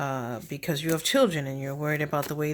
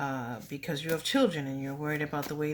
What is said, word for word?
uh, because you have children and you're worried about the way